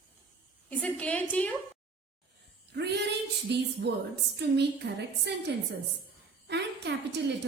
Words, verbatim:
Is it clear to you? Rearrange these words to make correct sentences. Add capital letter